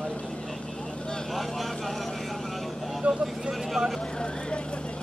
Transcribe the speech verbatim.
लोग